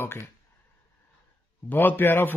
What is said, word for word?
okay, बहुत प्यारा